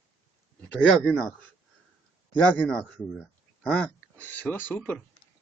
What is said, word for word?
Та як інакше? Як інакше вже? А? Все, супер.